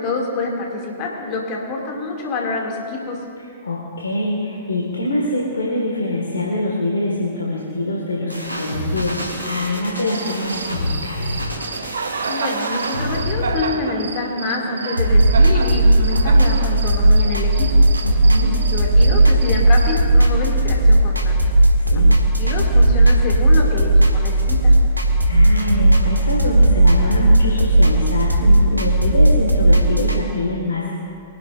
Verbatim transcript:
Todos pueden participar, lo que aporta mucho valor a los equipos. Ok, ¿y qué más se puede diferenciar de los líderes introvertidos de los introvertidos? Entre las personas. Bueno, los introvertidos suelen analizar más antes de decidir y fomentan la autonomía en el equipo. Los extrovertidos deciden rápido y promueven interacción constante. Ambos estilos funcionan según lo que el equipo necesita. Ah, entonces los que van a mucho socializar, los líderes introvertidos